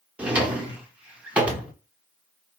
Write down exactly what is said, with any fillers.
(no speech)